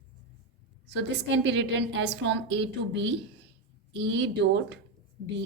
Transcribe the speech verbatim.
So this can be written as from A to B, E dot D